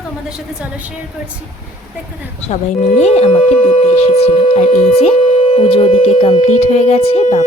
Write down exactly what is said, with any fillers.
তোমাদের সাথে চলো শেয়ার করছি, দেখতে থাকো। সবাই মিলে আমাকে দিতে এসেছিল। আর এই যে পুজো ওদিকে কমপ্লিট হয়ে গেছে।